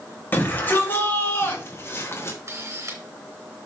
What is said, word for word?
Come on!